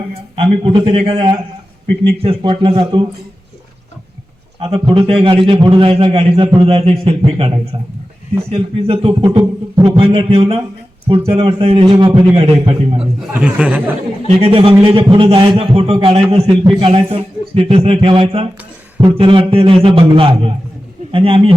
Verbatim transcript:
आम्ही कुठेतरी एखाद्या पिकनिकच्या स्पॉटला जातो, आता पुढे त्या गाडीच्या पुढे जायचा, गाडीचा पुढे जायचा, एक सेल्फी काढायचा. ती सेल्फीचा तो फोटो प्रोफाईलला ठेवला, पुढच्याला वाटतं हे बापाची गाडी आहे पाठीमागे. एखाद्या बंगल्याच्या पुढे जायचा, फोटो काढायचा, सेल्फी काढायचा, स्टेटसला ठेवायचा, पुढच्याला वाटतं याचा बंगला आहे. आणि आम्ही